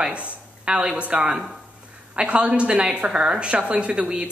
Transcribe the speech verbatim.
Twice. Allie was gone. I called into the night for her, shuffling through the weeds